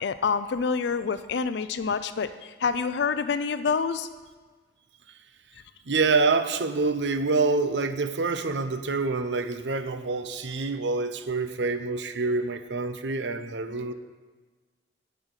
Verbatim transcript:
um, familiar with anime too much, but have you heard of any of those? Yeah, absolutely. Well, like the first one and the third one, like is Dragon Ball Z. Well, it's very famous here in my country, and Naruto.